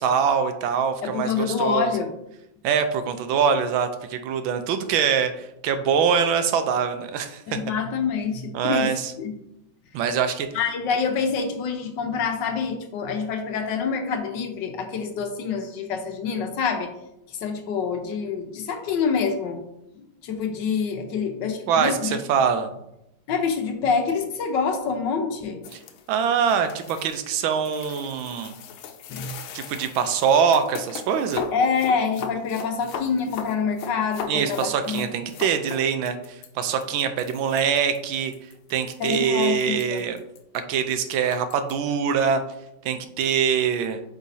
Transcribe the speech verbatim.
sal e tal, É fica por mais conta do gostoso. óleo. É, por conta do óleo, exato, porque gruda, né? Tudo que é, que é bom é, não é saudável, né? Exatamente, Mas, triste. mas eu acho que. E daí eu pensei, tipo, a gente comprar, sabe? Tipo, a gente pode pegar até no Mercado Livre aqueles docinhos de festa junina, sabe? Que são, tipo, de, de saquinho mesmo. Tipo, de aquele. Acho que Quais bicho que você de. fala? Não é bicho de pé, aqueles que você gosta, um monte. Ah, tipo aqueles que são. Tipo de paçoca, essas coisas? É, a gente pode pegar paçoquinha, comprar no mercado, Isso, comprar paçoquinha tem que ter, de lei, né? Paçoquinha, pé de moleque, tem que pé de moleque. ter aqueles que é rapadura, tem que ter.